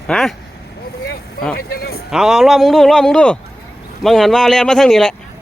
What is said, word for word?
ฮะเอาเอาล้อมึงดูล้อมึงดูบางหันว่าแลนมาทางนี้แหละ